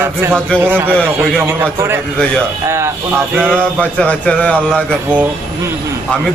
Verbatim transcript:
আপনি সাহায্য করেন তো কইলে আমার বাচ্চা কাছে যাইয়া আপনারা বাচ্চা কাচ্চারা আল্লাহ দেখবো আমি